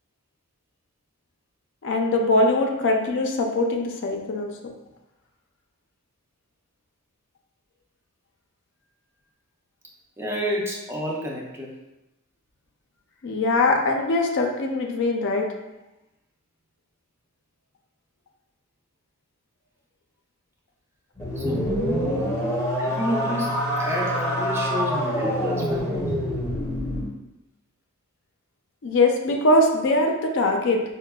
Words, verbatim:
And the Bollywood continues supporting the cycle also. Yeah, it's all connected. Yeah, and we are stuck in between, right? So, have you noticed ad coverage shows middle class families? Yes, because they are the target.